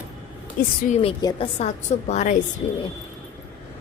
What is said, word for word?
ईस्वी में किया था, सात सौ बारह ईस्वी में।